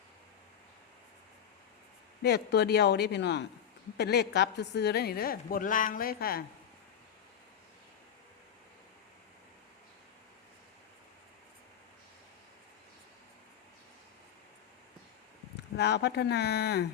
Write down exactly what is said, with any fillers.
เลขตัวเดียวดิพี่น้องเป็นเลขกลับซื้อๆได้นี่เด้อบนล่างเลยค่ะลาวพัฒนา